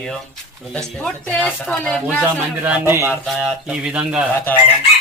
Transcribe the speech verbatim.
పూజా మందిరాన్ని ఈ విధంగా